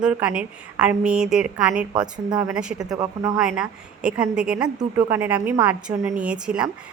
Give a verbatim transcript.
সুন্দর কানের, আর মেয়েদের কানের পছন্দ হবে না সেটা তো কখনো হয় না। এখান থেকে না দুটো কানের আমি মার জন্য নিয়েছিলাম,